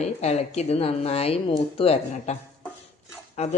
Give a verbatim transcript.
ഇളക്കി ഇത് നന്നായി മൂത്ത് വരണം കേട്ടോ. അത്